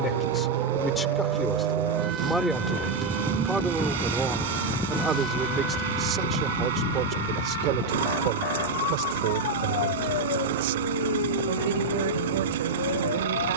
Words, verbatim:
necklace in which Cagliostro, Maria Antoinette, Cardinal Renoir, and others were mixed in such a hodgepodge of the rascality and folly it must form a narrative of itself.